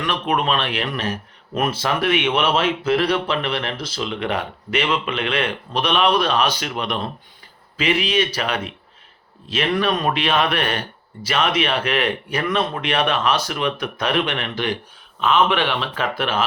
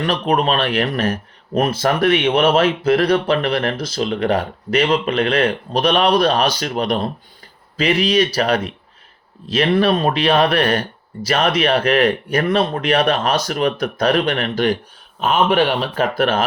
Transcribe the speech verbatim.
எண்ணக்கூடுமான எண்ணு உன் சந்ததி இவ்வளவாய் பெருக பண்ணுவேன் என்று சொல்லுகிறார். தேவ பிள்ளைகளே, முதலாவது ஆசீர்வாதம் பெரிய ஜாதி, எண்ண முடியாத ஜாதியாக, எண்ண முடியாத ஆசீர்வாதத்தை தருவேன் என்று ஆபிரகாமை கர்த்தர்